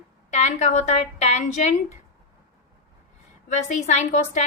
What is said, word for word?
tan का होता है टेंजेंट, वैसे ही साइन कोस टैन